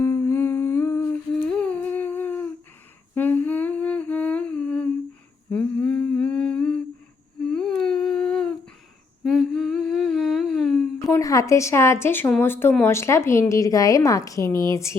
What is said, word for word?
এখন হাতের সাহায্যে সমস্ত মশলা ভেন্ডির গায়ে মাখিয়ে নিয়েছি।